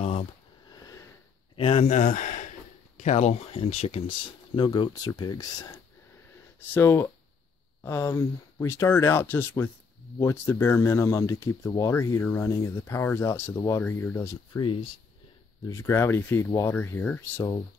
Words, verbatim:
job. And uh, cattle and chickens, no goats or pigs. So um, we started out just with what's the bare minimum to keep the water heater running. If the power's out so the water heater doesn't freeze. There's gravity feed water here, so